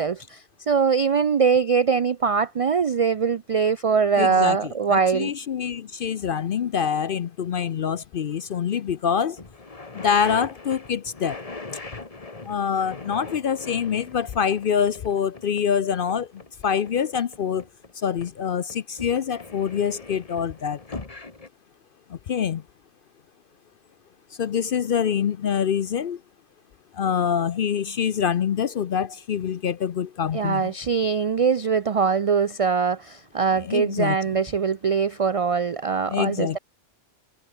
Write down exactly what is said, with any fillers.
themselves. So even they get any partners, they will play for a Exactly. while. Actually, she she's running there into my in-laws' place only because there are two kids there. Uh, not with the same age, but five years, four, three years, and all. Five years and four. Sorry, uh, six years and four years kid all that. Okay. So this is the re- uh, reason uh, he she's running there so that he will get a good company. Yeah, she engaged with all those uh, uh, kids, Exactly. and she will play for all uh, all the Exactly.